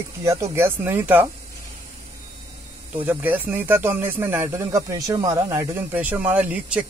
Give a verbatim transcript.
या तो गैस नहीं था, तो जब गैस नहीं था तो हमने इसमें नाइट्रोजन का प्रेशर मारा, नाइट्रोजन प्रेशर मारा, लीक चेक